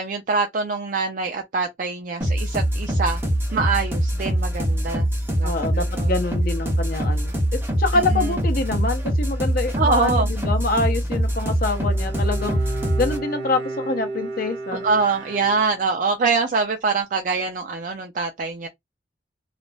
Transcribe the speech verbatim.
Yung trato nung nanay at tatay niya sa isa't isa, maayos din, maganda, Oo, gano'n. dapat gano'n din ang kanyang ano. At tsaka Mm. napabuti din naman kasi maganda yung ano Oo. 'di ba, maayos yung napangasawa niya talagang gano'n din ang trato sa kanya, prinsesa. Oo, 'yan, oo. Kaya nga sabi parang kagaya nung ano, nung tatay niya.